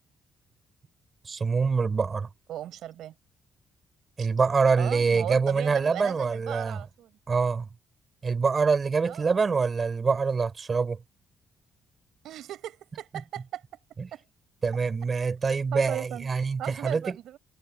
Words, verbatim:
سموم البقرة. وقوم شرباه. البقرة اه، ما اللي هو جابوا الطبيعي منها انك اللبن تبقى نازل البقرة ولا؟ على طول. اه. البقرة اللي اه، جابت اه. اللبن ولا البقرة اللي هتشربه؟ تمام. ما- طيب حسب يا فندم، يعني انت حسب يا حضرتك فندم.